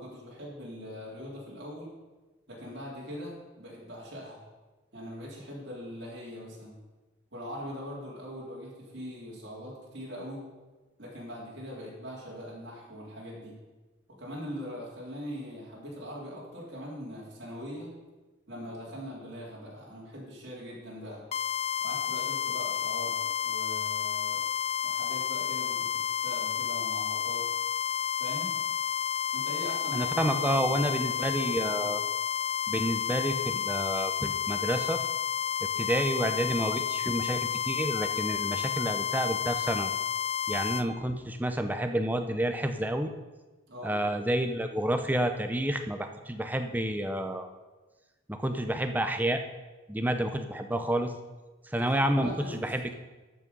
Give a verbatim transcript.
كنتش بحب الرياضة في الأول، لكن بعد كده بقيت بعشقها. يعني ما بقتش أحب اللي هي مثلا. والعربي ده برضه الأول واجهت فيه صعوبات كتيرة أوي، لكن بعد كده بقيت بعشق بقى النحو والحاجات دي. وكمان اللي خلاني حبيت العربي أكتر كمان في ثانوية، لما دخلنا البلاغة بقى. أنا بحب الشعر جدا بقى، وقعدت بقى شفت بقى أشعار و... وحاجات بقى كده ما كنتش شفتها قبل كده، ومعلقات. فاهم؟ أنت إيه أحسن انا حاجة فاهمك. اه وانا بالنسبه لي آه، بالنسبه لي في ال- في المدرسه ابتدائي واعدادي ما واجهتش فيهم مشاكل كتير، لكن المشاكل اللي قابلتها قابلتها في ثانوي. يعني انا ما كنتش مثلا بحب المواد اللي هي الحفظ قوي، اه آه زي الجغرافيا، تاريخ. ما بح- كنتش بحب آه ما كنتش بحب احياء، دي ماده ما كنتش بحبها خالص. ثانويه عامه ما كنتش كلها حفظ. بحب